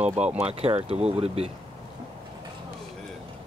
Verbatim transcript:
About my character, what would it be?